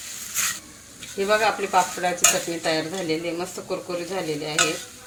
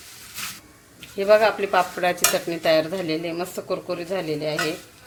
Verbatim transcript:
हे बघा आपली पापडाची चटणी तयार झालेली आहे, मस्त कुरकुरी झालेली आहे.